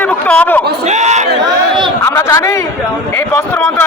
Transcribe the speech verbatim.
মুক্ত হব। আমরা জানি এই বস্ত্র মন্ত্রণালয়